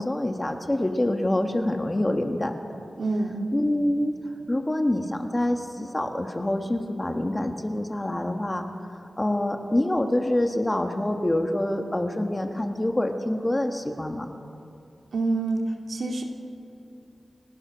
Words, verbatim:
松一下，确实这个时候是很容易有灵感的。嗯。嗯，如果你想在洗澡的时候迅速把灵感记录下来的话，呃，你有就是洗澡的时候，比如说呃顺便看剧或者听歌的习惯吗？嗯，其实